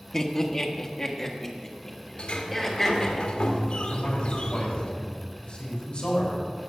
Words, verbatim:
See, solar.